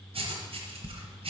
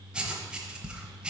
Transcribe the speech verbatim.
(no speech)